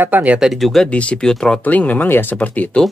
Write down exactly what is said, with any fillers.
Kelihatan ya tadi juga di C P U throttling memang ya seperti itu.